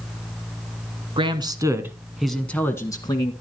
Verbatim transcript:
Graham stood, his intelligence clinging